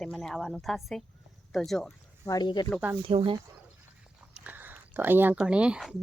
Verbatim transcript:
વખતે મને આવવાનું થશે. તો જો વાડીએ કેટલું કામ થયું હે. તો અહીંયા ઘણે